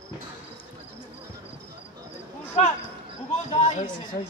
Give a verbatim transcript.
Shot. We'll go die.